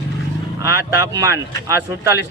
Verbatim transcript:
આ તાપમાન આ સુડતાલીસ